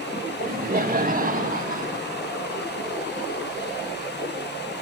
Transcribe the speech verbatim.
(no speech)